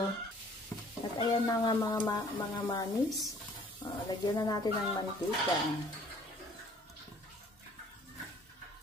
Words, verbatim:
At ayan na nga mga, ma mga manis. Uh, lagyan na natin ng mantika.